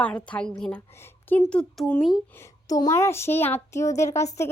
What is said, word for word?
আর থাকবে না। কিন্তু তুমি তোমার সেই আত্মীয়দের কাছ থেকে